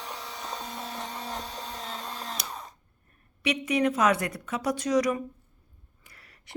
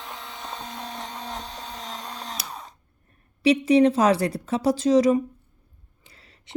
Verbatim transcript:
Bittiğini farz edip kapatıyorum.